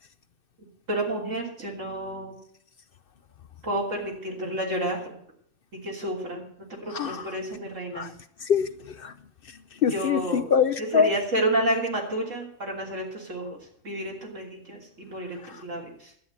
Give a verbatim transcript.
Toda mujer, yo no puedo permitirla llorar y que sufra. No te preocupes por eso, mi reina. Sí. Yo sí, sí, desearía ser una lágrima tuya para nacer en tus ojos, vivir en tus mejillas y morir en tus labios.